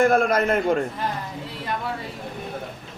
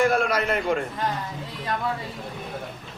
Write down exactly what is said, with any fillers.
গেল নাই নাই করে। হ্যাঁ এই আবার এই